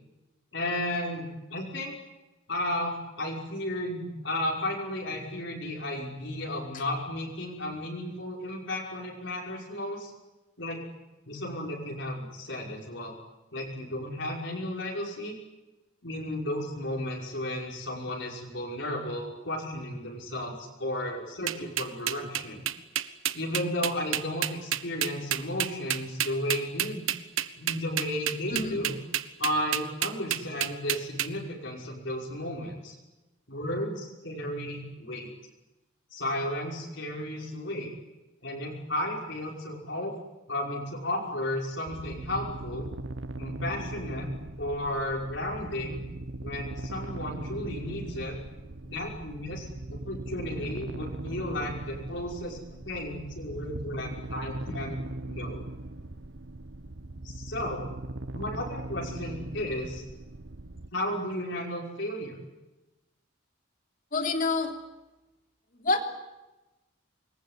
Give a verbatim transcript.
And I think uh, I feared, uh, finally, I feared the idea of not making a meaningful impact when it matters most. Like the someone that you have said as well, like you don't have any legacy. In those moments when someone is vulnerable, questioning themselves, or searching for direction. Even though I don't experience emotions the way you, the way they do, I understand the significance of those moments. Words carry weight. Silence carries weight. And if I fail to off, I mean, to offer something helpful, compassionate, or grounding when someone truly needs it, that missed opportunity would feel like the closest thing to regret I can know. So, my other question is, how do you handle failure? Well, you know, what